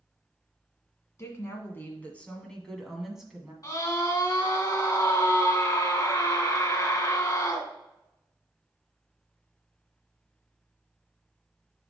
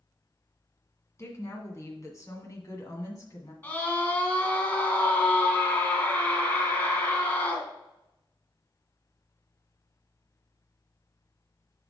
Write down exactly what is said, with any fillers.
Dick now believed that so many good omens could not